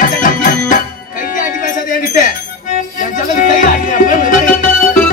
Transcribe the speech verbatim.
கையாடி பேசாதே என்கிட்ட. என் சொல்றது கையாடி